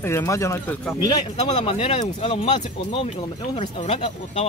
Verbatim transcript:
Y además ya no hay pescado. Mira, estamos la manera de buscar lo más económico. Lo metemos en el restaurante o estaba